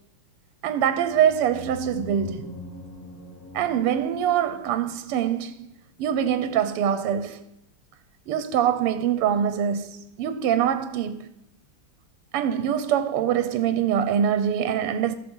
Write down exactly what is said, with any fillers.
And that is where self trust is built. And when you're constant, you begin to trust yourself. You stop making promises you cannot keep, and you stop overestimating your energy and understand